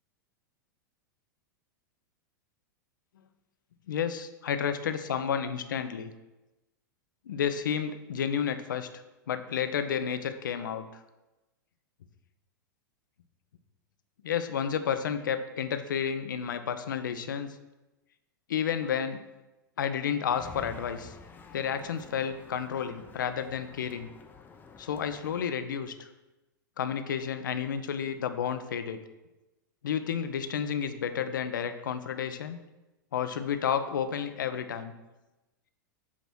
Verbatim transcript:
Yes, I trusted someone instantly. They seemed genuine at first, but later their nature came out. Yes, once a person kept interfering in my personal decisions, even when I didn't ask for advice. Their actions felt controlling rather than caring. So I slowly reduced communication and eventually the bond faded. Do you think distancing is better than direct confrontation? Or should we talk openly every time?